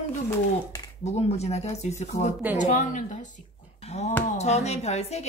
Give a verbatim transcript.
도 뭐 무궁무진하게 할 수 있을 것 같고 네. 저학년도 할 수 있고 아. 저는 별 세 개